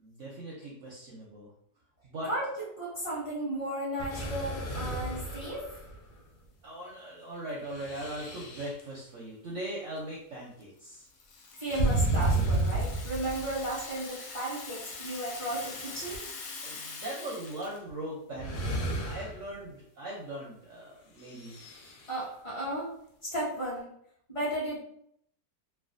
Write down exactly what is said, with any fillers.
Definitely questionable. But Or to cook something more natural or safe? all, all right, all right. I'll, I'll cook breakfast for you. Today I'll make pancakes. Famous last one, right? Remember last time the pancakes flew across the kitchen? That was one rogue pancake. I've learned. I've learned. Uh, maybe. Uh, uh, uh. Step one. Better it